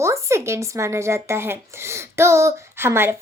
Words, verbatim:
वो सेकेंड्स माना जाता है। तो हमारा